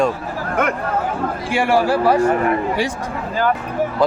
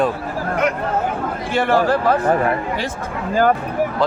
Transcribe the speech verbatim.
কি হলো হবে বাস ফিস্ট